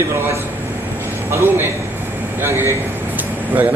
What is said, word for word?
Halungi yang